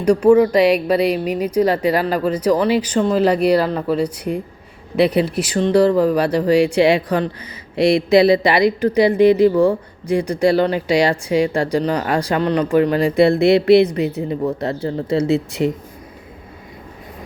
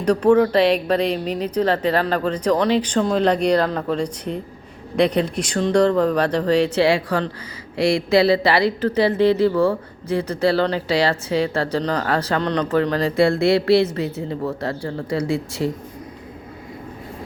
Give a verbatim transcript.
কিন্তু পুরোটা একবারে এই মিনি চুলাতে রান্না করেছি, অনেক সময় লাগিয়ে রান্না করেছি। দেখেন কি সুন্দরভাবে ভাজা হয়েছে। এখন এই তেলেতে আর একটু তেল দিয়ে দিব, যেহেতু তেল অনেকটাই আছে তার জন্য আর সামান্য পরিমাণে তেল দিয়ে পেঁয়াজ ভেজে নেব, তার জন্য তেল দিচ্ছি।